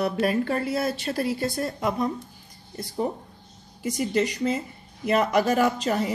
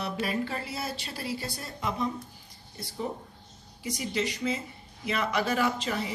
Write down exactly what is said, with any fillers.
Blend कर लिया है अच्छे तरीके से। अब हम इसको किसी डिश में, या अगर आप चाहें